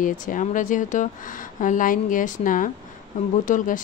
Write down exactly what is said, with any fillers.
দিয়েছে। আমরা যেহেতু লাইন গ্যাস না বোতল গ্যাস